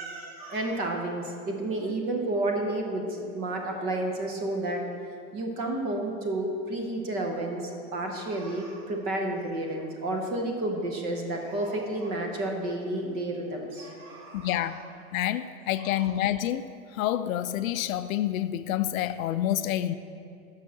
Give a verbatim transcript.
and carvings. It may even coordinate with smart appliances so that you come home to preheated ovens, partially prepared ingredients, or fully cooked dishes that perfectly match your daily day rhythms. Yeah, and I can imagine how grocery shopping will becomes a almost a